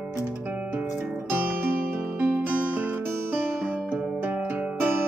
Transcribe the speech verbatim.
(no speech)